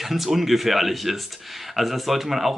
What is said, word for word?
ganz ungefährlich ist. Also das sollte man auch